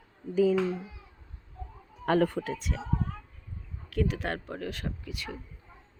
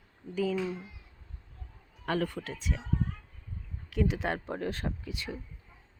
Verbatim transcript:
দিন আলো ফুটেছে, কিন্তু তারপরেও সব কিছু